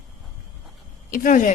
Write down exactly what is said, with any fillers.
I proje